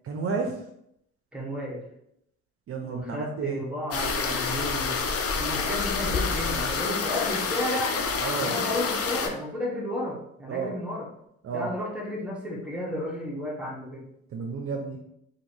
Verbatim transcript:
كان واقف كان واقف يا نهار ابيض عملت خدت ايه؟ بعض المكان المفروض اجري لورا يعني اجري من ورا اه يعني رحت اجري في نفس الاتجاه اللي الراجل واقف عنده كده. انت مجنون يا ابني.